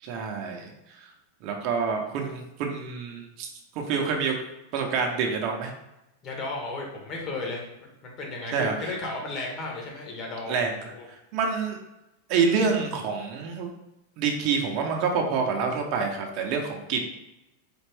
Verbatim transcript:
ใช่แล้วก็คุณคุณคุณฟิลเคยมีประสบการณ์ดื่มยาดองไหมยาดองโอ้ยผมไม่เคยเลยมันมันเป็นยังไงคือใช่ครับคือได้ข่าวว่ามันแรงมากเลยใช่ไหมไอ้ยาดองแรงโอ้โหมันไอเรื่องของดีกรีผมว่ามันก็พอๆกับเหล้าทั่วไปครับแต่เรื่องของกลิ่น